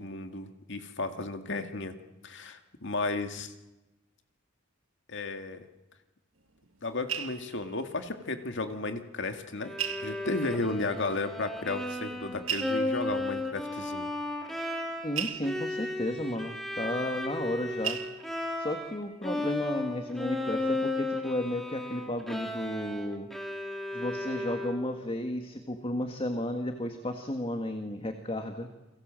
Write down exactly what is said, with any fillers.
mundo e fa- fazendo guerrinha. Mas é, agora que tu mencionou, faz tempo que a gente não joga um Minecraft, né? A gente teve a reunir a galera pra criar um servidor daqueles e jogar um Minecraftzinho. Sim, sim, com certeza, mano. Tá na hora já. Só que o problema mais do Minecraft é porque, tipo, é meio que aquele bagulho do... Você joga uma vez, tipo, por uma semana e depois passa um ano em recarga.